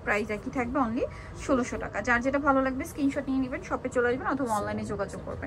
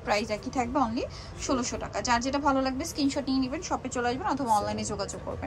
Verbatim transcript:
Price একই থাকবে only ষোলোশো টাকা। যার যেটা ভালো লাগবে স্ক্রিনশট নিয়ে নেবেন, শপে চলে আসবেন অথবা অনলাইনে যোগাযোগ করবেন।